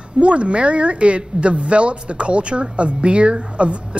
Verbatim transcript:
More the merrier. It develops the culture of beer, of